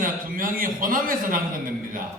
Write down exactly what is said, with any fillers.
분명히 호남에서 당선됩니다.